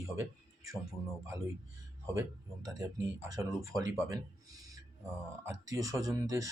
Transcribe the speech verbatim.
হবে, সম্পূর্ণ ভালোই হবে এবং তাতে আপনি আশানুরূপ ফলই পাবেন। আত্মীয় স্বজনদের